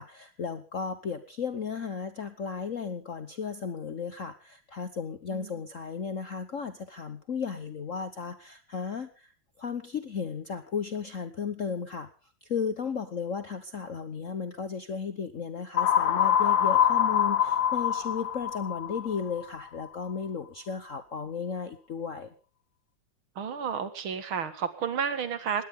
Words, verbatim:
แล้วก็เปรียบเทียบเนื้อหาจากหลายแหล่งก่อนเชื่อเสมอเลยค่ะถ้าสงยังสงสัยเนี่ยนะคะก็อาจจะถามผู้ใหญ่หรือว่าจะหาความคิดเห็นจากผู้เชี่ยวชาญเพิ่มเติมค่ะคือต้องบอกเลยว่าทักษะเหล่านี้มันก็จะช่วยให้เด็กเนี่ยนะคะสามารถแยกแยะข้อมูลในชีวิตประจำวันได้ดีเลยค่ะแล้วก็ไม่หลงเชื่อข่าวปลอมง่ายๆอีกด้วยอ๋อโอเคค่ะขอบคุณมากเลยนะคะ